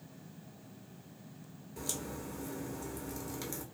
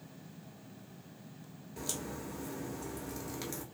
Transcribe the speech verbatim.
(no speech)